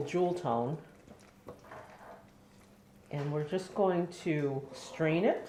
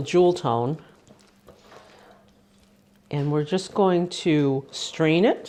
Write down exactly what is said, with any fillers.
jewel tone. And we're just going to strain it.